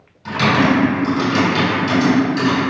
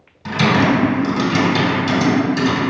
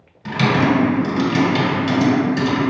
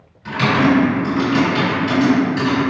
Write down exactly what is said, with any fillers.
(no speech)